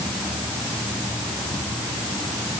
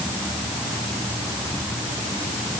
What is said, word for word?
(no speech)